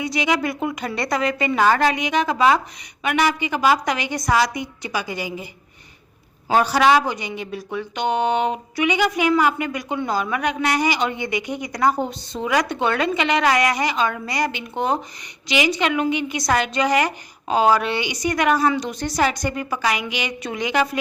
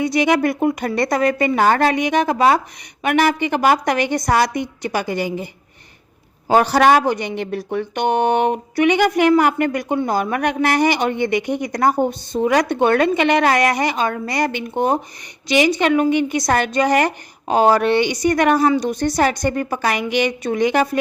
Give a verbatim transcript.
लीजिएगा, बिल्कुल ठंडे तवे पे ना डालिएगा कबाब, वरना आपके कबाब तवे के साथ ही चिपक जाएंगे और ख़राब हो जाएंगे बिल्कुल। तो चूल्हे का फ्लेम आपने बिल्कुल नॉर्मल रखना है। और ये देखिए कितना खूबसूरत गोल्डन कलर आया है। और मैं अब इनको चेंज कर लूँगी, इनकी साइड जो है, और इसी तरह हम दूसरी साइड से भी पकाएंगे। चूल्हे का फ्लेम